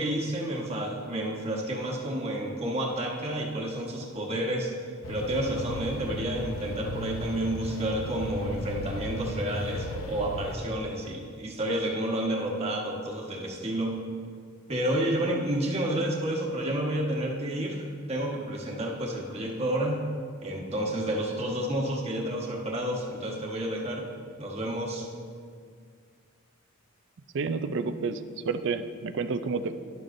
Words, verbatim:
que hice me, enfa me enfrasqué más como en cómo ataca y cuáles son sus poderes, pero tienes razón, ¿eh? Debería intentar por ahí también buscar como enfrentamientos reales o apariciones y historias de cómo lo han derrotado, cosas del estilo. Pero oye, Giovanni, muchísimas gracias por eso, pero ya me voy a tener que ir, tengo que presentar pues el proyecto ahora, entonces de los otros dos monstruos que ya tenemos preparados, entonces te voy a dejar, nos vemos. Sí, no te preocupes, suerte, me cuentas cómo te